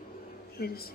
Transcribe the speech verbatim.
Wait a second.